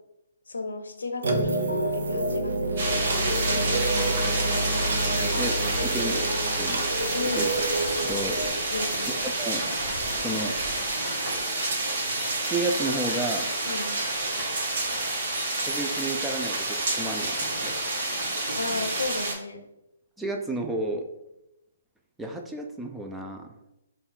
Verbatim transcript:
そのしちがつに行ってはちがつにね、いけるんだよ。うん、いける。そう。そのしちがつの方が確実に受からないとちょっと困るんですよね。はちがつの方、いやはちがつの方な。